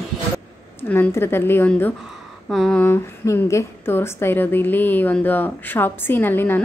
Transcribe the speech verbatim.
ನಂತರದಲ್ಲಿ ಒಂದು ನಿಮಗೆ ತೋರಿಸ್ತಾ ಇರೋದು ಇಲ್ಲಿ ಒಂದು ಶಾಪ್ ಸೀನಲ್ಲಿ ನಾನು